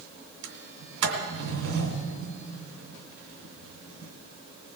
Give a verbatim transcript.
(no speech)